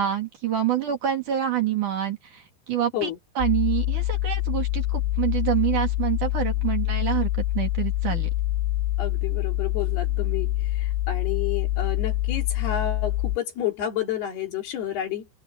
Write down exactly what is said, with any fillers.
किंवा मग लोकांचं राहणीमान किंवा हो. पीक पाणी ह्या सगळ्याच गोष्टीत खूप म्हणजे जमीन आसमानचा फरक म्हणायला हरकत नाही तरी चालेल. अगदी बरोबर बोललात तुम्ही आणि अ, नक्कीच हा खूपच मोठा बदल आहे जो शहर आणि